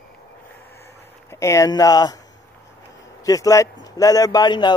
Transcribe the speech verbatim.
And uh, just let let everybody know